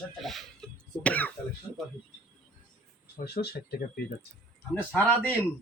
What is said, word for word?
Super hit collection ছয়শো ষাট টাকা পেয়ে যাচ্ছে। আপনি সারাদিন